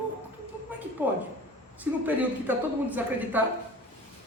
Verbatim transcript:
Como é que pode? Se no período que está todo mundo desacreditado,